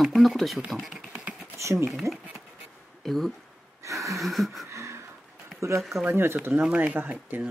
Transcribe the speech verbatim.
こんなことしよったん趣味でね。えぐ裏側にはちょっと名前が入ってるの